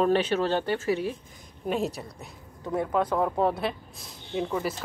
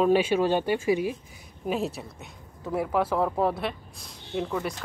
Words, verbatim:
उड़ने शुरू हो जाते हैं फिर ये नहीं चलते। तो मेरे पास और पौधे हैं, इनको डिस्कार्ड